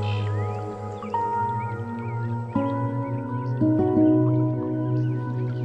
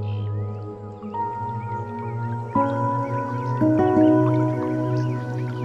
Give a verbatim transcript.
(no speech)